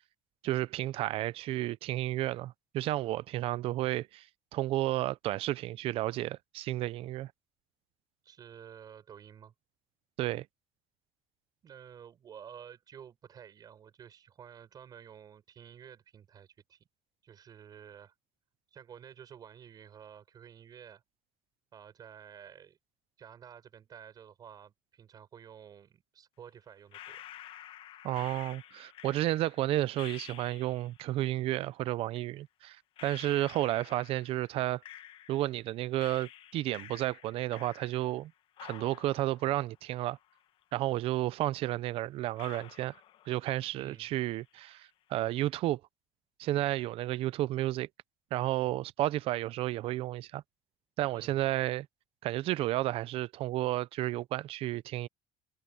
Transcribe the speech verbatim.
就是平台去听音乐呢？就像我平常都会通过短视频去了解新的音乐。是抖音吗？对，那我就不太一样，我就喜欢专门用听音乐的平台去听，就是像国内就是网易云和 Q Q 音乐，啊、在加拿大这边待着的话，平常会用 Spotify 用的多。哦，我之前在国内的时候也喜欢用 Q Q 音乐或者网易云，但是后来发现就是它，如果你的那个地点不在国内的话，它就很多歌它都不让你听了，然后我就放弃了那个两个软件，我就开始嗯去呃 YouTube，现在有那个 YouTube Music，然后 Spotify 有时候也会用一下，但我现嗯。在感觉最主要的还是通过就是油管去听。